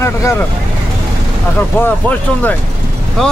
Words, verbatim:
గారు అక్కడ పోస్ట్ ఉంది.